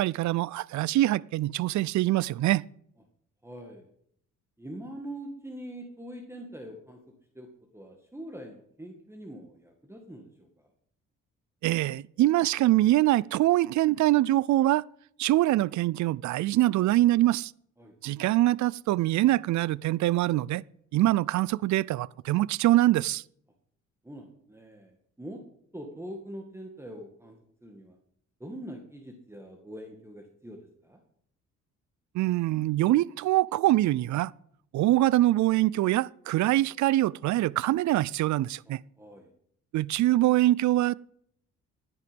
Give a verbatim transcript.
りからも新しい発見に挑戦していきますよね。あ、はい。今のうちに遠い天体を観測しておくことは将来の研究にも役立つのでしょうか？えー今しか見えない遠い天体の情報は将来の研究の大事な土台になります。はい。時間が経つと見えなくなる天体もあるので、今の観測データはとても貴重なんです。あ、そうなんですね。もっと遠くの天体を観測するには、どんな技術や望遠鏡が必要ですか？うーん、より遠くを見るには、大型の望遠鏡や暗い光を捉えるカメラが必要なんですよあ、ね。はい。宇宙望遠鏡は